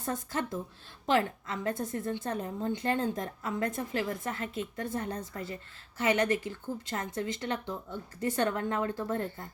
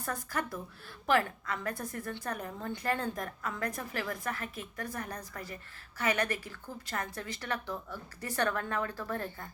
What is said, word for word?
असाच खातो, पण आंब्याचा सीझन चालू आहे म्हटल्यानंतर आंब्याच्या फ्लेवरचा हा केक तर झालाच पाहिजे. खायला देखील खूप छान चविष्ट लागतो, अगदी सर्वांना आवडतो बरं का.